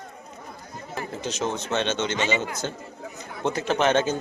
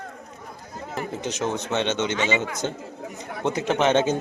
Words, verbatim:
একটা সবুজ পায়রা দড়ি বাঁধা হচ্ছে। প্রত্যেকটা পায়রা কিন্তু